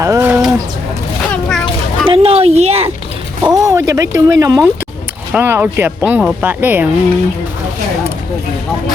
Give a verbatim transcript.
เออnó nói gì á ô cho bé tụi mình nó món con là ổ chẹp bông hộp bát đèn